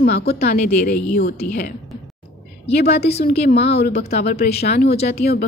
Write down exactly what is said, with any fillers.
माँ को ताने दे रही होती है। ये बातें सुन के माँ और बख्तावर परेशान हो जाती हैं और